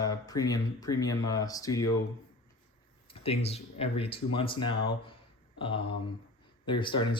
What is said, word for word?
uh, premium premium uh, studio things every two months now. Um, they're starting